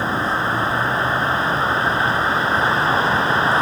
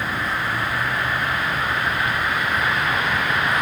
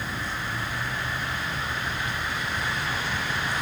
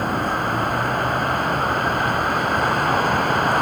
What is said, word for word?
(no speech)